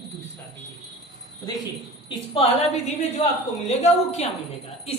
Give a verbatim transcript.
दूसरा विधि। तो देखिए इस पहला विधि में जो आपको मिलेगा वो क्या मिलेगा, इस